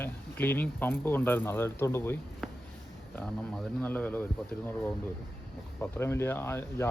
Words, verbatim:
Cleaning pump ഉണ്ടായിരുന്നു, അത് എടുത്തുകൊണ്ട് പോയി. കാരണം അതിന് നല്ല വില വരും, പത്തിരുന്നൂറ് പൗണ്ട് വരും. അപ്പം അത്രയും വലിയ